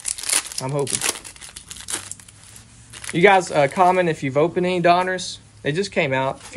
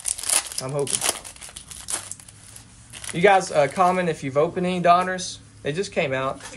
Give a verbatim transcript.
I'm hoping. You guys uh, comment if you've opened any Donners. They just came out.